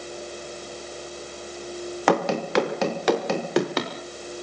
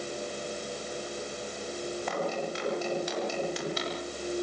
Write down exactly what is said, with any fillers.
(no speech)